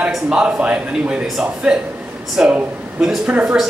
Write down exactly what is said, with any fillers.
and modify it in any way they saw fit. So when this printer first